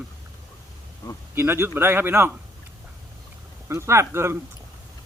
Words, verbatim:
กินแล้วยุดมาได้ครับพี่น้องมันแซ่บเกิน